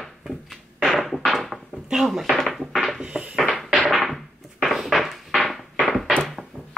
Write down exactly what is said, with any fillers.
Oh my God.